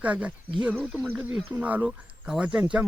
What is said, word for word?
काय काय गेलो होतो म्हटलं भेटून आलो तेव्हा त्यांच्या